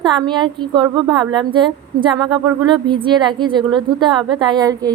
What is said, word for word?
তো আমি আর কি করব, ভাবলাম যে জামা কাপড়গুলো ভিজিয়ে রাখি, যেগুলো ধুতে হবে, তাই আর কি